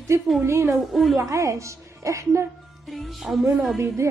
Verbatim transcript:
اهتفوا لينا وقولوا عاش، احنا عمرنا بيضيع